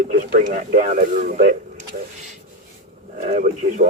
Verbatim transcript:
Just bring that down a little bit, uh, which is what